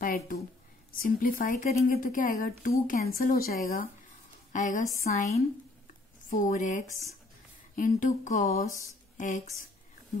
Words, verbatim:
By two. Simplify करेंगे तो क्या आएगा, टू कैंसिल हो जाएगा, आएगा sine four x into cos x